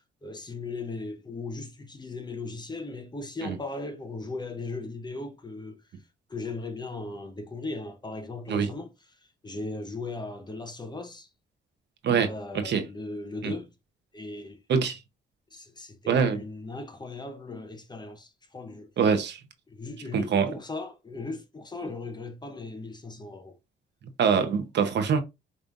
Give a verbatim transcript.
heu, simuler mes ou juste utiliser mes logiciels, mais aussi en Mmh. parallèle pour jouer à des jeux vidéo que Mmh. que j'aimerais bien euh, découvrir, hein. Par exemple, Oui. récemment, j'ai joué à The Last of Us, Ouais, OK. heu, le le Mmh. deux et OK. c Ouais, c'était ouais. une incroyable expérience. Je crois que je Ouais, je ju je juste comprends, ouais. pour ça juste pour ça, je regrette pas mes mille cinq cents euros. Ah, bah, franchement